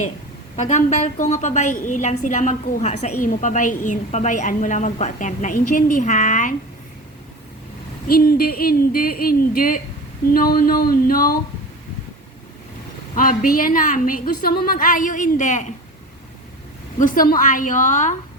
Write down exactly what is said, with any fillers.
Pagambal ko nga pabayi lang sila magkuha sa imo, pabayin, pabayaan mo lang magko-attempt na intindihan. Hindi, hindi, hindi. No, no, no. Abi yan nami. Gusto mo mag-ayo, hindi? Gusto mo ayo?